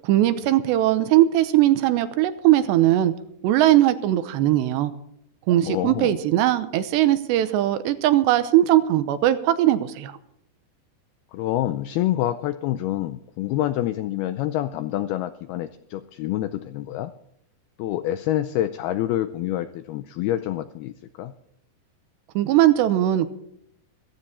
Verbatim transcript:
국립생태원 생태시민참여 플랫폼에서는 온라인 활동도 가능해요. 공식 어, 홈페이지나 에스엔에스에서 일정과 신청 방법을 확인해 보세요. 그럼 시민과학 활동 중 궁금한 점이 생기면 현장 담당자나 기관에 직접 질문해도 되는 거야? 또 에스엔에스에 자료를 공유할 때 좀 주의할 점 같은 게 있을까? 궁금한 점은